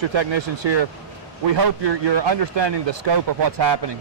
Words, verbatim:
Technicians here, we hope you're, you're understanding the scope of what's happening.